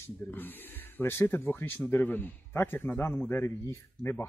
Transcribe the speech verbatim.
деревині. Лишити двохрічну деревину, так як на даному дереві їх небагато.